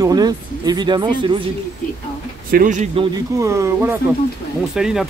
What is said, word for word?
Tourner, évidemment, c'est logique. C'est logique, donc du coup, euh, voilà quoi. Bon, Staline a